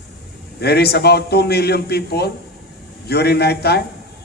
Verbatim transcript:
There is about two million people during night time.